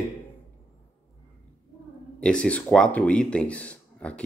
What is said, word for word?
esses quatro itens aqui